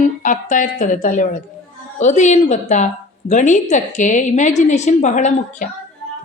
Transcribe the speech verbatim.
ಆಗ್ತಾ ಇರ್ತದೆ ತಲೆ ಒಳಗೆ. ಅದು ಏನು ಗೊತ್ತಾ, ಗಣಿತಕ್ಕೆ ಇಮ್ಯಾಜಿನೇಷನ್ ಬಹಳ ಮುಖ್ಯ.